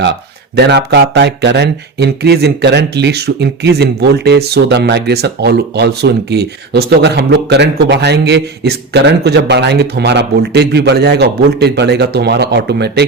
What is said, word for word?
Then आपका आता है current, increase in current leads to increase in voltage, so the migration also increase. दोस्तों अगर हम लोग करंट को बढ़ाएंगे, इस करंट को जब बढ़ाएंगे तो हमारा वोल्टेज भी बढ़ जाएगा, और वोल्टेज बढ़ेगा तो हमारा ऑटोमेटिक